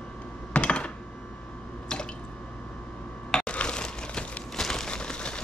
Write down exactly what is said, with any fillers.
(no speech)